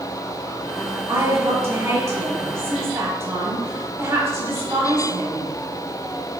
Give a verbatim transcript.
I have got to hate him since that time, perhaps to despise him.